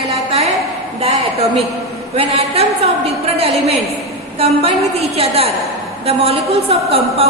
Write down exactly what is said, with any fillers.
Diatomic. When atoms of different elements combine with each other, the molecules of compound